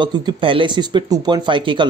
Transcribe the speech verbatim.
क्योंकि पहले से इस पे टू पॉइंट फाइव के का